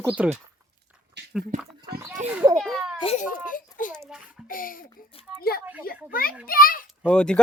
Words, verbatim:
कुत्र हो ती